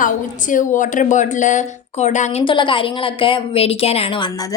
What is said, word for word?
Pouch, water bottle, കുട അങ്ങനത്തെ ഉള്ള കാര്യങ്ങളൊക്കെ മേടിക്കാനാണ് വന്നത്.